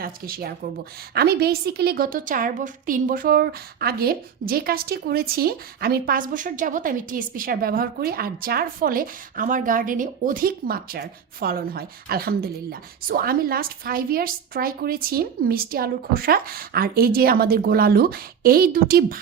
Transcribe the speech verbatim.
আজকে শেয়ার করব। আমি বেসিক্যালি গত চার বছর তিন বছর আগে যে কাজটি করেছি, আমি পাঁচ বছর যাবত আমি টিএসপি সার ব্যবহার করি, আর যার ফলে আমার গার্ডেনে অধিক মাত্রার ফলন হয় আলহামদুলিল্লাহ। সো আমি লাস্ট ফাইভ ইয়ার্স ট্রাই করেছি মিষ্টি আলুর খোসা আর এই যে আমাদের গোল আলু, এই দুটি